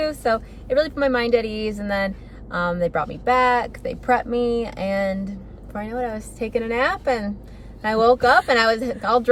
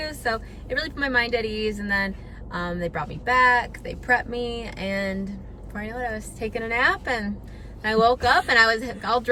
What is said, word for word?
So it really put my mind at ease. And then um, they brought me back, they prepped me, and before I knew it, I was taking a nap, and I woke up and I was all